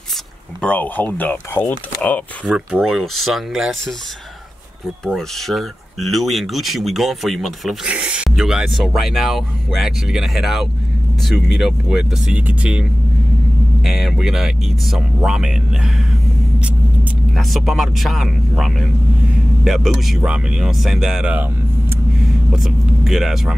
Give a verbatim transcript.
Bro, hold up, hold up. Rip Royal sunglasses, Rip Royal shirt, Louis and Gucci, we going for you, motherfuckers. Yo guys, so right now, we're actually gonna head out to meet up with the Saiki team, and we're gonna eat some ramen. Not Sopa Maruchan ramen, that bougie ramen, you know what I'm saying? That, um, what's a good ass ramen?